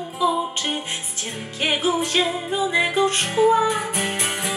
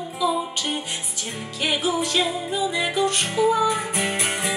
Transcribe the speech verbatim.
oczy z cienkiego zielonego szkła.